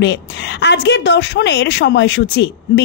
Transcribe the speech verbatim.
আজকের দর্শনের সময়সূচি